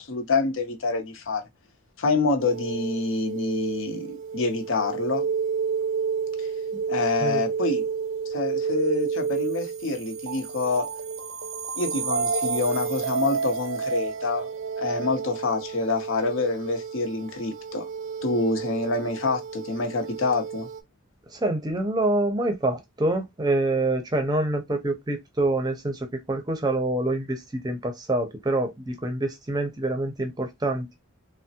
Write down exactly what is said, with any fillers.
assolutamente evitare di fare. Fai in modo di, di, di evitarlo. Eh, poi, se, se, cioè per investirli ti dico, io ti consiglio una cosa molto concreta, è molto facile da fare, ovvero investirli in cripto. Tu se l'hai mai fatto, ti è mai capitato? Senti, non l'ho mai fatto, eh, cioè non proprio cripto, nel senso che qualcosa l'ho, l'ho investita in passato, però dico investimenti veramente importanti.